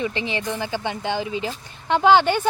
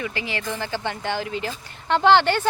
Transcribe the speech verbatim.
Shooting ചെയ്തു എന്നൊക്കെ പറഞ്ഞിട്ട് ആ ഒരു വീഡിയോ. അപ്പോൾ അതേ